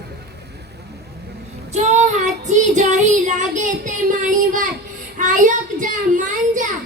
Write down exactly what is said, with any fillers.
જો હાથી જહી લાગે તે માણી વાત આયોક જા માન જા